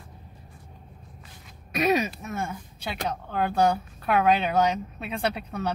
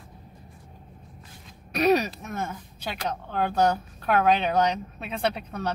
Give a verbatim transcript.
I'm gonna check out, or the car rider line, because I picked them up.